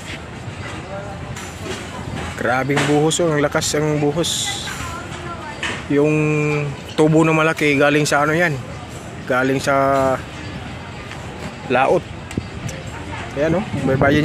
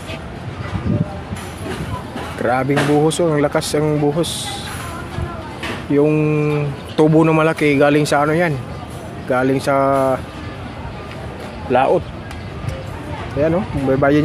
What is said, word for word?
Grabing buhos, oh, ang lakas ang buhos. Yung tubo na malaki galing sa ano yan, galing sa laot. Ayan, oh, may bayan